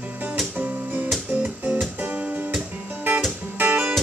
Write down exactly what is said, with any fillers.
(no speech)